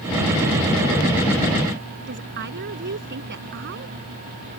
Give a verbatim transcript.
Does either of you think that I